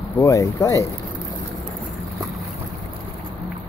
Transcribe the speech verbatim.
Boy, go ahead.